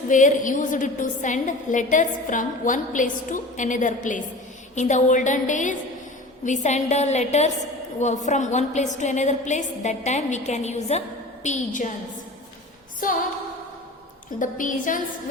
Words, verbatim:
were used to send letters from one place to another place. In the olden days, we send the letters from one place to another place. That time we can use a pigeons. So the pigeons